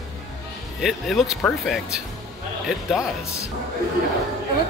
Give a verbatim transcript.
It, it looks perfect. It does.